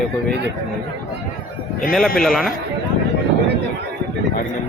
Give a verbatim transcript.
ఒక వెయ్యి చెప్తుంది. ఎన్ని నెలల పిల్లలనా?